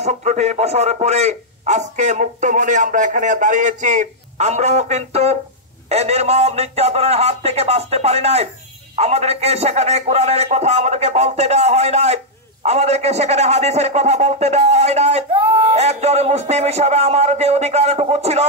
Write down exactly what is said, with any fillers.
সত্তরটি বছর পরে আজকে মুক্ত মনে আমরা এখানে দাঁড়িয়েছি। আমরাও কিন্তু এই নির্মম নির্যাতনের হাত থেকে বাঁচতে পারি নাই। আমাদেরকে সেখানে কোরআনের কথা আমাদেরকে বলতে দেওয়া হয় নাই, আমাদেরকে সেখানে হাদিসের কথা বলতে দেওয়া হয় নাই। একজন মুসলিম হিসাবে আমার যে অধিকারটুকু ছিল